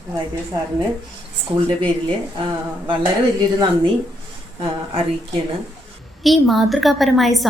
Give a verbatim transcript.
വൈദ്യ സാറിന് സ്കൂളിൻ്റെ പേരിൽ വളരെ വലിയൊരു നന്ദി അറിയിക്കുകയാണ്. ഈ മാതൃകാപരമായ